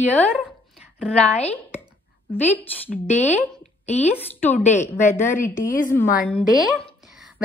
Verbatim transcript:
Here write which day is today, whether it is Monday,